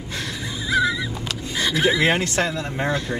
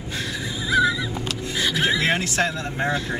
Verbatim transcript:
We only say that in America.